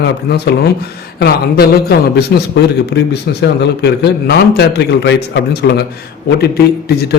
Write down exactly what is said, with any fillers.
அப்படின்னு தான் சொல்லணும். ஏன்னா அந்த அளவுக்கு அவங்க பிஸ்னஸ் போயிருக்கு, ப்ரீ பிஸ்னஸே அந்த அளவுக்கு போயிருக்கு. நான் தியேட்ரிக்கல் ரைட்ஸ் அப்படின்னு சொல்லுவாங்க, ஓடிடி டிஜிட்டல்